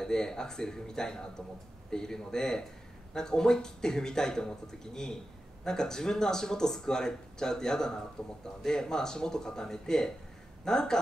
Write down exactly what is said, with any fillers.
でアクセル踏みたいなと思っているので、なんか思い切って踏みたいと思った時になんか自分の足元すくわれちゃうと嫌だなと思ったので、まあ、足元固めてなんか